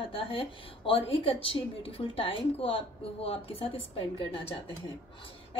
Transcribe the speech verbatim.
आता है और एक अच्छे ब्यूटीफुल टाइम को आप वो आपके साथ स्पेंड करना चाहते हैं।